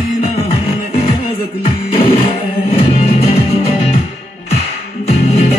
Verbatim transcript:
हमने इजाजत ली है।